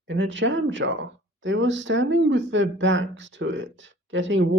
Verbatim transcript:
In a jam jar. They were standing with their backs to it, getting